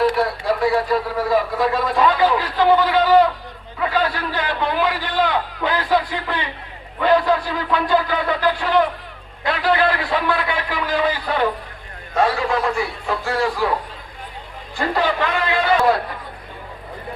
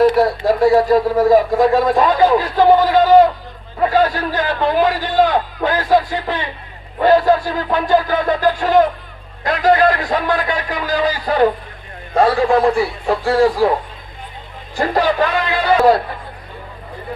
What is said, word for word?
చేతుల మీదుగా కృష్ణమోహన్ గారు ప్రకాశం ఉమ్మడి జిల్లా వైఎస్ఆర్సీపీ వైఎస్ఆర్సీపీ పంచాయతీరాజ్ అధ్యక్షులు ఎల్టే గారికి సన్మాన కార్యక్రమం నిర్వహిస్తారు. నాలుగో బహుమతి సబ్ జూనియర్స్ లో చింతల పాలయ్య గారు